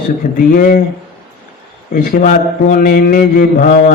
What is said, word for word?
सुख दिए। इसके बाद पुण्य निज भाव